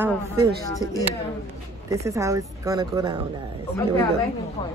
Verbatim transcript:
Our fish to eat. This is how it's gonna go down, guys. Here we go.